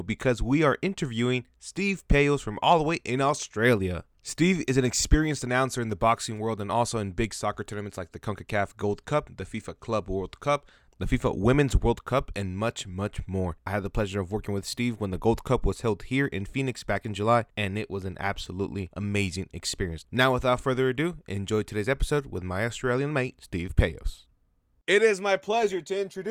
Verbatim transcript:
because we are interviewing Steve Payos from all the way in Australia. Steve is an experienced announcer in the boxing world and also in big soccer tournaments like the CONCACAF Gold Cup, the FIFA Club World Cup, the FIFA Women's World Cup, and much, much more. I had the pleasure of working with Steve when the Gold Cup was held here in Phoenix back in July, and it was an absolutely amazing experience. Now, without further ado, enjoy today's episode with my Australian mate, Steve Payos. It is my pleasure to introduce